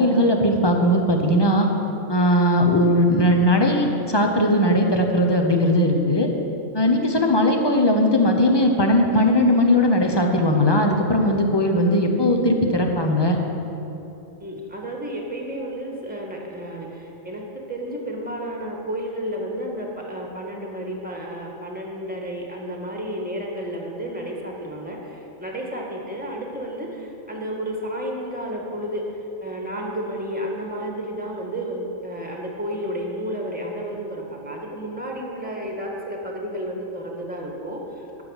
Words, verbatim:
கோயில்கள் அப்படின்னு பார்க்கும்போது பார்த்தீங்கன்னா, ஆ ஒரு ந நடை சாத்துறது, நடை திறக்கிறது அப்படிங்கிறது இருக்கு. அ நீங்க சொன்ன மலைக்கோயில்ல வந்து மதியமே பன்னிரண்டு பன்னிரண்டு மணியோட நடை சாத்திருவாங்களா? அதுக்கப்புறம் வந்து கோயில் வந்து எப்போ திருப்பி திறப்பாங்க? ம். அதாவது எப்பயுமே வந்து ஸ் அ ந அ எனக்கு தெரிஞ்சு பெரும்பாலான கோயில்கள்ல வந்து அந்த ப அ பன்னிரண்டு மணி ப பன்னிரண்டரை அந்த மாரி நேரங்கள்ல வந்து நடை சாத்துவாங்க. நடை சாத்திட்டு அடுத்து வந்து அந்த ஒரு சாயங்கால பொழுது அ நான்கு மணி அந்த மாதிரி தான் வந்து வந் அ அந்த கோயிலுடைய மூலவரை அத வந்து தொறப்பாங்க. அதுக்கு முன்னாடி உள்ள ஏதாவது சில பகுதிகள் வந்து தொறந்து தான் இருக்கும்.